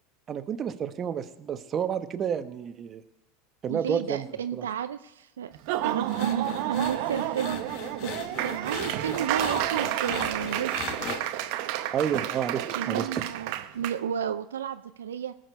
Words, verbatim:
انا كنت بسترخمه، بس بس هو بعد كده يعني كان لها ادوار ليه؟ جامده بس انت بصراحه. عارف، كان عامل فيلم اللي هو احمد مكي. ايوه اه، عرفت عرفت. و- وطلعت زكريا.